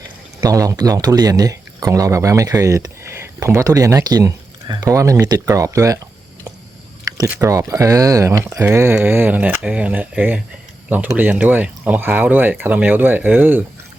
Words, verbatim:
ลองลองลองทุเรียนดิของเราแบบว่าไม่เคยผมว่าทุเรียนน่ากินเพราะว่ามันมีติดกรอบด้วยติดกรอบเออเออเออนั่นแหละเออนั่นแหละเออลองทุเรียนด้วยลองมะพร้าวด้วยคาราเมลด้วยเออ